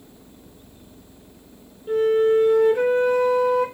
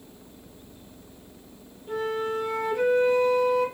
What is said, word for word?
(no speech)